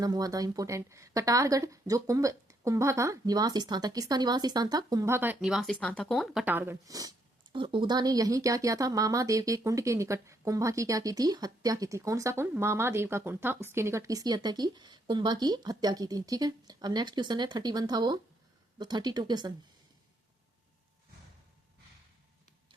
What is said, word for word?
Number हुआ था important. Katargarh जो कुंभ कुंभा का निवास स्थान था, किसका निवास स्थान था? कुंभा का निवास स्थान था। कौन? कटारगढ़। और उगदा ने यही क्या किया था? मामा देव के कुंड के निकट कुंभा की क्या की थी? हत्या की थी। कौन सा कुंड? मामा देव का कुंड था, उसके निकट किसकी हत्या की? कुंभा की हत्या की थी। ठीक है, अब नेक्स्ट क्वेश्चन है थर्टी वन था वो, तो थर्टी टू क्वेश्चन।